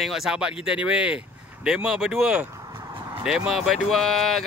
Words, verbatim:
Tengok sahabat kita ni weh. Dema berdua. Dema berdua.